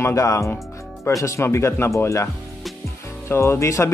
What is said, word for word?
magaang versus mabigat na bola. So, di sabi